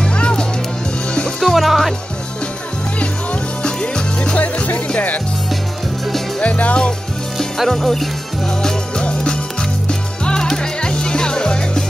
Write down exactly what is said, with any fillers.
What's going on? We played the chicken dance. And now, I don't know.